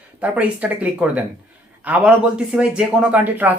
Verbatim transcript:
তারপরে স্টার্টে ক্লিক করে দেন। আবারও বলতেছি ভাই, যে কোনো কান্ট্রি